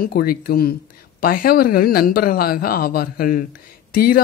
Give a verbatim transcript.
குழிக்கும். பகைவர்கள் நண்பர்களாக ஆவார்கள். தீரா